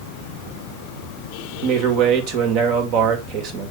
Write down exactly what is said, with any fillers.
made her way to a narrow barred casement.